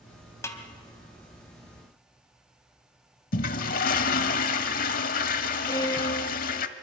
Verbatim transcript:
(no speech)